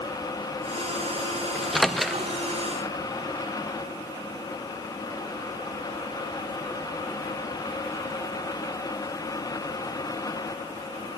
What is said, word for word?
(no speech)